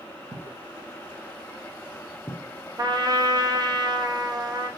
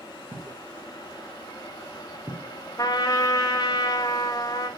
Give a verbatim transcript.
Uh...